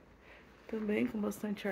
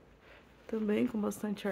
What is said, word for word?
Também com bastante